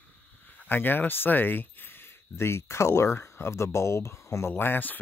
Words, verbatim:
I gotta say, the color of the bulb on the last